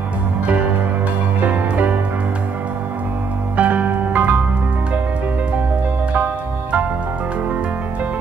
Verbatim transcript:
(no speech)